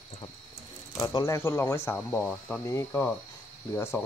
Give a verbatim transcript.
นะครับตอนแรกทดลองไว้สามบ่อตอนนี้ก็เหลือสอง